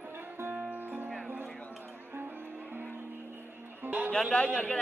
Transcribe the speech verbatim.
Nhìn đây, nhìn cái